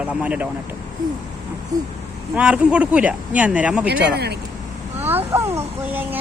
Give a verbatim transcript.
അമ്മേന്റെ ഡോണറ്റ് ആർക്കും കൊടുക്കൂല. ഞാൻ അന്നേരം അമ്മ പിച്ചോളാം.